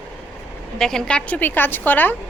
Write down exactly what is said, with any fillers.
দেখেন কারচুপি কাজ করা